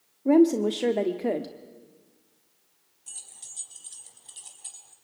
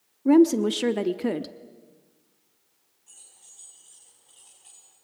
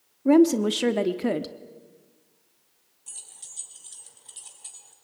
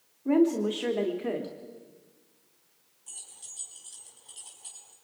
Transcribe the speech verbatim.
Remsen was sure that he could.